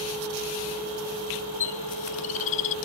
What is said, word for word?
(no speech)